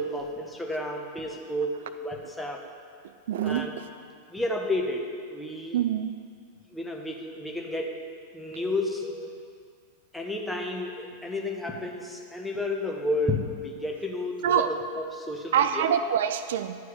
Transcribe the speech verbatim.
of Instagram, Facebook, WhatsApp, and we are updated. We mm-hmm. you know we we can get news anytime. Anything happens anywhere in the world, we get to know through the help of social I media. had a question.